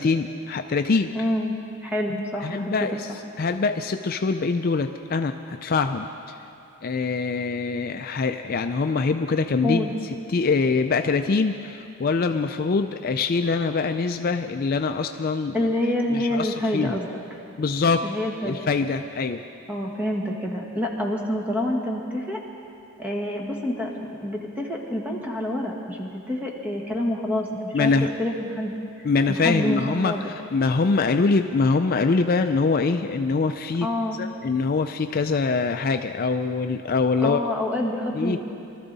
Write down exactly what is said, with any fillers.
ستين تلاتين. إمم، حلو صح، هل بقى كده الس صح. هل بقى الست شهور الباقيين دُولة أنا هادفعهم آآ ه يعني هم هيبقوا كده كاملين قُل. ستي آآ بقى تلاتين والّا المفروض أشيل أنا بقى نسبة اللي أنا أصلًا اللي هي اللي مش هي هاصرف الفايدة فيهم؟ قصدك، بالضبط، اللي هي الفايدة. الفايدة أيوه. آه، فهمتك كده. لأ بُص، هو طالما أنت متّفق آآ بُص، أنت بتتّفق في البنك على ورق، مش بتتّفق آآ كلام وخلاص، أنت مش ما رايح أنا تستلف من حد ما أنا من حد فاهم، ما هم مقابل. ما هم قالوا لي ما هم قالوا لي بقى إن هو إيه، إن هو في كذا آه. إن هو في كذا حاجة أو ال أو اللي هو آه، أوقات بيحطّوا في